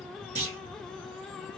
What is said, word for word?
(no speech)